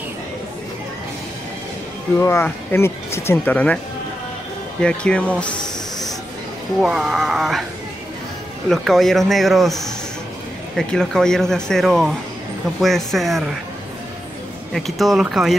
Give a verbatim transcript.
うわー、え、めっちゃチェンタだね。Y aquí vemos, wow, los caballeros negros. Y aquí los caballeros de acero. No puede ser. Y aquí todos los caballeros.